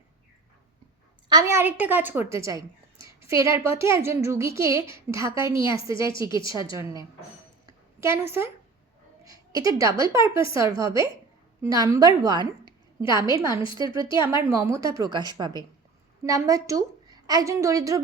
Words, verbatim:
আমি আরেকটা কাজ করতে চাই। ফেরার পথে একজন রুগীকে ঢাকায় নিয়ে আসতে চাই চিকিৎসার জন্যে। কেন স্যার? এতে ডাবল পারপাস সার্ভ হবে। নাম্বার ওয়ান, গ্রামের মানুষদের প্রতি আমার মমতা প্রকাশ পাবে। নাম্বার টু, একজন দরিদ্র